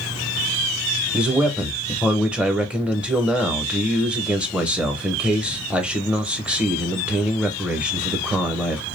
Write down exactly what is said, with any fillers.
is a weapon upon which I reckoned until now to use against myself in case I should not succeed in obtaining reparation for the crime I have